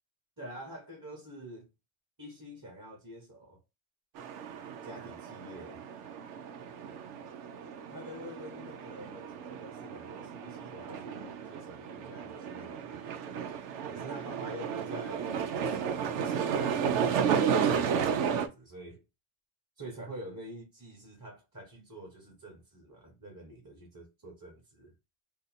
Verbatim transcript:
对啊，他哥哥是一心想要接手家庭企业，他哥哥跟那个姐姐的事情都是一心想要去接手家庭企业，可是他爸爸又在这，所以所以才会有那一季是他他去做就是政治嘛，那个女的去做做政治。